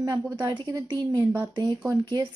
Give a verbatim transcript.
मैं आपको बता रही थी कि तीन मेन बातें हैं, कॉनकेव